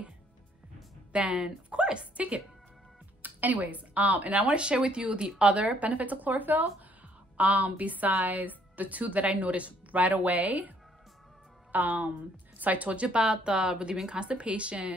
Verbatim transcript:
then of course, take it. Anyways, um, and I want to share with you the other benefits of chlorophyll, um, besides the two that I noticed right away. Um, so I told you about the relieving constipation.